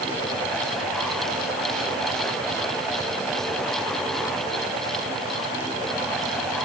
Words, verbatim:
(no speech)